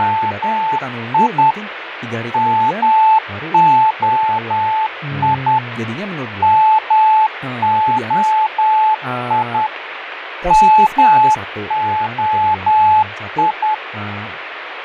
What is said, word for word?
Akibatnya kita nunggu mungkin tiga hari kemudian baru ini baru ketahuan. Hmm. Nah, jadinya menurut gua uh, to be honest, uh, positifnya ada satu ya kan atau dua. Nah, satu uh,